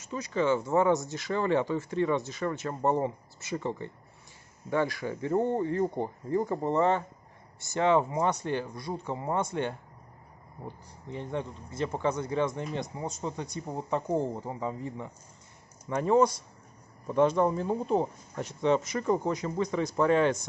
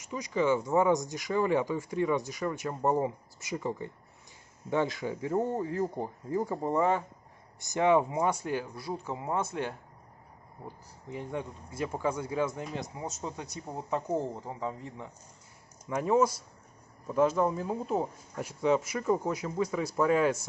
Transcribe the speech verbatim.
Штучка в два раза дешевле, а то и в три раза дешевле, чем баллон с пшикалкой. Дальше беру вилку. Вилка была вся в масле, в жутком масле. Вот, я не знаю, тут где показать грязное место. Но вот что-то типа вот такого вот, вон там видно. Нанес, подождал минуту. Значит, пшикалка очень быстро испаряется.